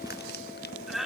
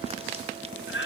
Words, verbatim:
(no speech)